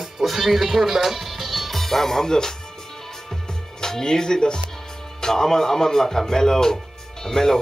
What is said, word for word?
What's really good, man? Damn, I'm just music. That's I'm on. I'm on like a mellow, a mellow